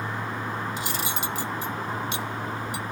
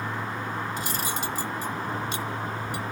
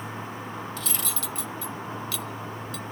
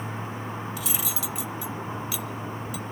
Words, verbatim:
(no speech)